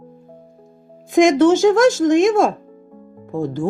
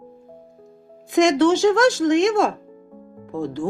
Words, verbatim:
Це дуже важливо. Подумай.